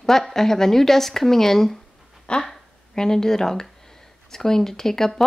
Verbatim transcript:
But I have a new desk coming in. Ah, ran into the dog. It's going to take up all